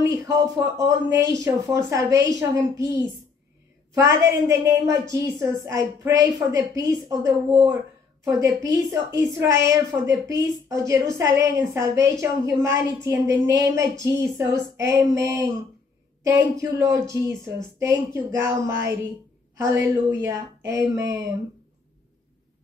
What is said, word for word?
only hope for all nations, for salvation and peace. Father, in the name of Jesus, I pray for the peace of the world, for the peace of Israel, for the peace of Jerusalem, and salvation of humanity. In the name of Jesus, amen. Thank you, Lord Jesus. Thank you, God Almighty. Hallelujah. Amen.